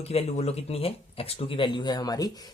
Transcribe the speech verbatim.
की वैल्यू बोलो कितनी है, एक्स टू की वैल्यू है हमारी